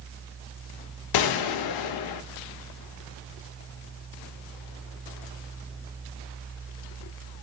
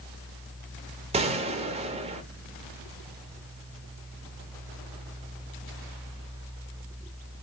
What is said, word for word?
(no speech)